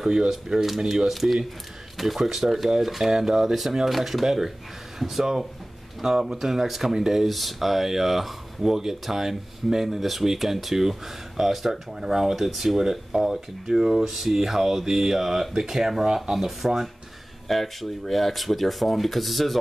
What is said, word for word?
U S B or your mini U S B, your quick start guide, and uh, they sent me out an extra battery. So uh, within the next coming days, I uh, will get time, mainly this weekend, to uh, start toying around with it, see what it all it can do, see how the uh, the camera on the front actually reacts with your phone, because this is